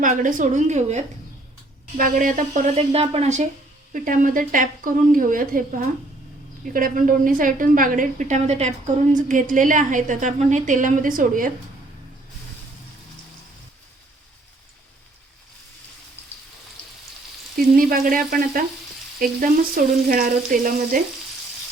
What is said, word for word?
बागडे सोडून घेऊयात। बागडे आता परत एकदा आपण असे पिठामध्ये टॅप करून घेऊयात। हे पहा, इकडे आपण दोन्ही साईडून बागडे पिठामध्ये टॅप करून घेतलेले आहेत। आता आपण हे तेलामध्ये सोडूयात। तिन्ही बागडे आपण आता एकदमच सोडून घेणार आहोत तेलामध्ये।